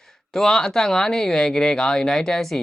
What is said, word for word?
သူကအသက်ငါးနှစ်အရွယ်ကလေးက United စီ